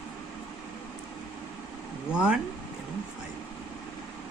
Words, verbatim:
One এবং five.